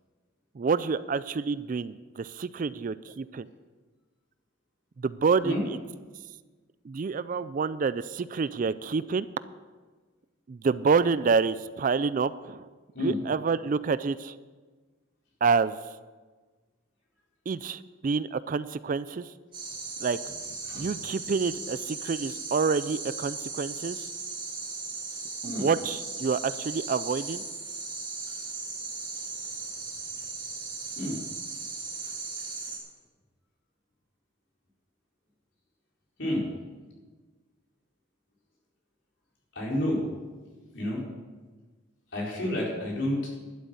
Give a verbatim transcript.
What you're actually doing, the secret you're keeping, the burden it's. Do you ever wonder the secret you're keeping, the burden that is piling up? Do you ever look at it as it being a consequences? Like you keeping it a secret is already a consequences. What you are actually avoiding. I know, you know, I feel like I don't